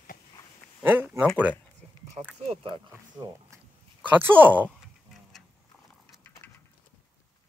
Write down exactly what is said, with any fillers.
え、なんこれ？カツオだ、カツオ。カツオ？